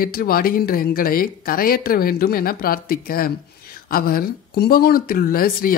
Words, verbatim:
ஏற்று வாடுகின்ற எங்களை கரையேற்ற வேண்டும் என பிரார்த்திக்க அவர் கும்பகோணத்தில் உள்ள ஸ்ரீ